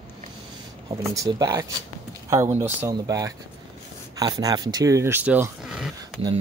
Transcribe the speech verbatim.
Hopping into the back, power window still in the back, half and half interior still, and then